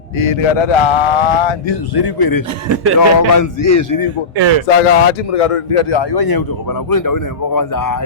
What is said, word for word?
Eh ndikatati ah ndizviriko ere no manzi eh zviriko saka ati murikato ndikati ah iwe nyaya kuti kopana kuenda wena kwakwanza